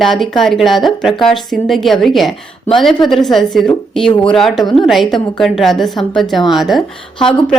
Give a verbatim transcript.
ಅಧಿಕಾರಿಗಳಾದ ಪ್ರಕಾಶ್ ಸಿಂದಗಿ ಅವರಿಗೆ ಮನವಿ ಪತ್ರ ಸಲ್ಲಿಸಿದರು. ಈ ಹೋರಾಟವನ್ನು ರೈತ ಮುಖಂಡರಾದ ಸಂಪತ್ ಜಮಾದಾರ್ ಹಾಗೂ